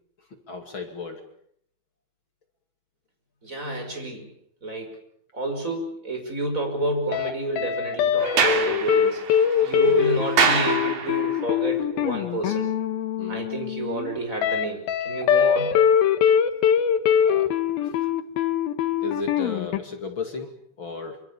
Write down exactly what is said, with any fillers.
outside world. Yeah, actually, like also if you talk about comedy, you will definitely talk about the villains. You will not be able to forget one person. I think you already had the name. Can you go on? uh, is it uh, Mr. Gabbar Singh or